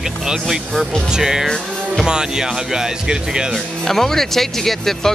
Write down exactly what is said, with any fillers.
Ugly purple chair. Come on, Yahoo guys, get it together. And what would it take to get the